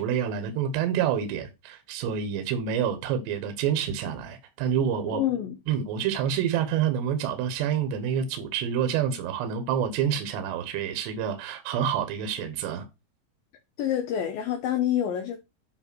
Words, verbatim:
类要来的更单调一点，所以也就没有特别的坚持下来。但如果我嗯嗯我去尝试一下，看看能不能找到相应的那个组织，如果这样子的话能帮我坚持下来，我觉得也是一个很好的一个选择。对对对，然后当你有了这